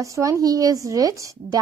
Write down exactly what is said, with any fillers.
First one, he is rich.